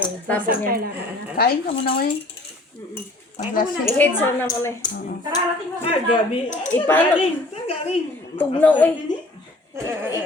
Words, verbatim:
Tapos niya. Kain ka muna, wey. I-hit sir naman eh. Tara, laking mo. Ah, gabi. Ipaano. Galing. Galing. Tugnaw eh.